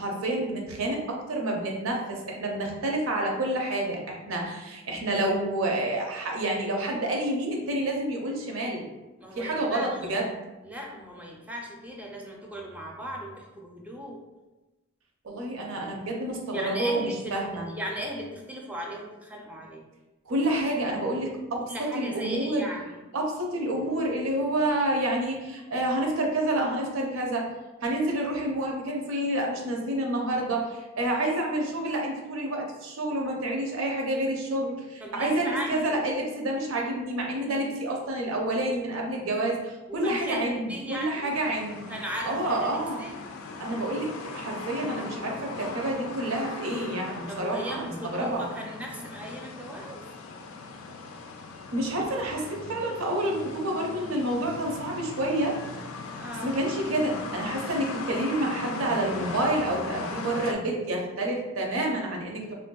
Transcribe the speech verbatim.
حرفيًا بنتخانق أكتر ما بنتنفّس، إحنا بنختلف على كل حاجة، إحنا إحنا لو ح يعني لو حد قال يمين التاني لازم يقول شمال، ما هو في ما حاجة غلط ينفعش، بجد. لأ ما هو ما ينفعش كده، لازمًا تقعدوا مع بعض وتحكوا بهدوء. والله أنا أنا بجد يعني مستغربة إيه اللي ومش بتخ فاهمة. يعني إيه اللي بتختلفوا عليه وبتتخانقوا عليه؟ كل حاجة، أنا باقول لِك كل أبسط حاجة زي إيه الأمور، يعني؟ أبسط الأمور اللي هو يعني آآ هنفطر كذا، لأ هنفطر كذا، هننزل نروح الم المكان الفلاني، لأ مش نازلين النهارده، آآ عايزة أعمل شغل، لأ أنتِ طول الوقت في الشغل وما بتعمليش أي حاجة غير الشغل، طب ما عايزة أنتِ ألبس كذا، عادي. لأ اللبس ده مش عاجبني، مع إن ده لبسي أصلًا الأولاني من قبل الجواز، كل وكان حاجة حلو عِند، فيه كل يعني؟ حاجة عِند. كان عاجبه آه، كده آه، لبسِك؟ أنا باقول لِك حرفيًا أنا مش عارفة الكركبة دي كلّها في إيه يعني طب بصراحة، وأيام الخطوبة مستغربة. كان نفس ما أيام الجواز؟ مش عارفة أنا حسّيت فعلًا في أول الخطوبة برضه إن الموضوع كان صعب شوية، بس ما آه. كانش كده، أنا حاسة إنِّك بتتكلمي مع حد على الموبايل أو تقابليه برّه البيت يختلف تمامًا عن إنِّك ت